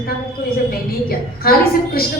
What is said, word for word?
നമുക്ക് विषय में नहीं क्या खाली सिर्फ कृष्ण